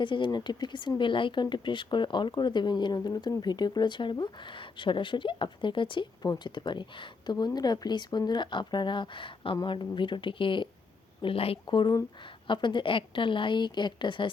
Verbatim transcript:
আছে যে notification bell আইকনটি প্রেস করে অল করে দেবেন, যে নতুন নতুন ভিডিওগুলো ছাড়বো সরাসরি আপনাদের কাছে পৌঁছতে পারে। তো বন্ধুরা প্লিজ বন্ধুরা আপনারা আমার ভিডিওটিকে লাইক করুন। আপনাদের একটা লাইক, একটা